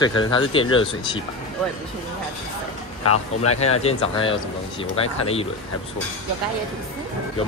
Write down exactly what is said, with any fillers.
对，可能它是电热水器吧。我也不确定它是谁。好，我们来看一下今天早餐有什么东西。我刚才看了一轮，还不错。有咖椰吐司。有。